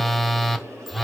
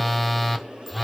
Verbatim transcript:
(no speech)